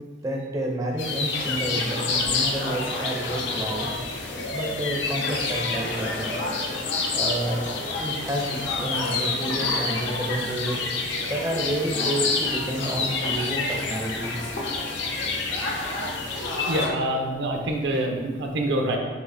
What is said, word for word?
that uh, marriage ends in the, in the life are goes well, but uh, complex like that. Uh, it has its own behaviors and behaviors that are very closely depend on individual personalities. Yeah, uh, no, I think uh, I think you're right.